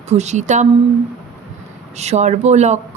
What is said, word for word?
ভূষিতম সর্বলক্ষ্য